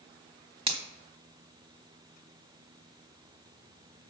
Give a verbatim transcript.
(no speech)